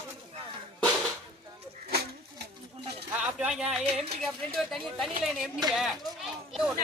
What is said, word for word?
அப்படி வாங்க எம்டிக்கு ரெண்டு தனி தனி லைன் எம்டிக்கு